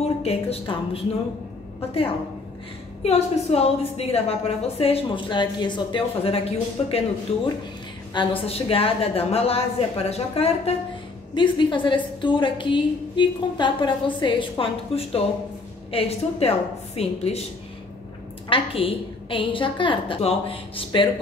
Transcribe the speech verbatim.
por que que estamos no hotel. E hoje, pessoal, decidi gravar para vocês, mostrar aqui esse hotel, fazer aqui um pequeno tour, a nossa chegada da Malásia para Jakarta. Decidi fazer esse tour aqui e contar para vocês quanto custou este hotel simples aqui em Jakarta. Pessoal, espero